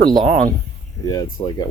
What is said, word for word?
super long. Yeah, it's like at